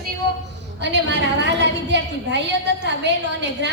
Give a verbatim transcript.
અને મારા વહાલા વિદ્યાર્થી ભાઈઓ તથા બહેનો અને